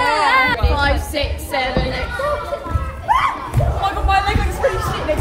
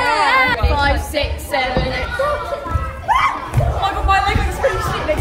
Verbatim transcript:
Five, six, seven, eight. Oh my god, my leg is really